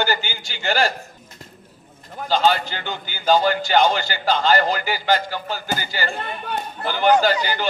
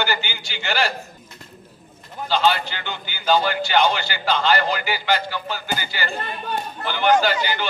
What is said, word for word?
तीनची गरज, सहा चेंडू तीन धावांची आवश्यकता, हाय व्होल्टेज मॅच कंपल्सरीची आहे. बलवंता चेंडू